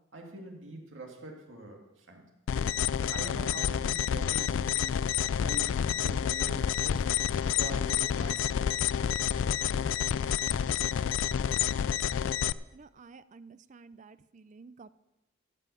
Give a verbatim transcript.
I feel a deep respect for her strength. I don't know how she carries herself You know, I understand that feeling